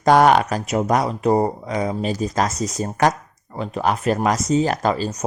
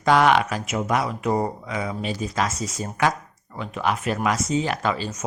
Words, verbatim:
Kita akan coba untuk uh, meditasi singkat, untuk afirmasi atau info